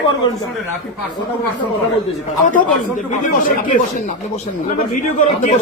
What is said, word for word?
কথা বলতেছি, কথা বলতেছি। ভিডিও করেন না, আপনি বসেন না। ভিডিও করেন।